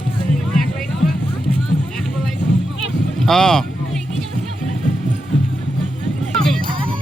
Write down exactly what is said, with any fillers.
Oh.